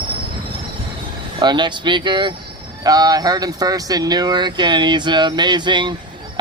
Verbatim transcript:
Our next speaker, uh, I heard him first in Newark, and he's an amazing